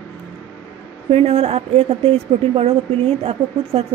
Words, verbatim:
friend, अगर आप एक हफ्ते इस प्रोटीन पाउडर को पी लेंगे तो आपको खुद फर्क